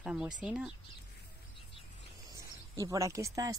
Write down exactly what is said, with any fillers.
frambuesina. Y por aquí está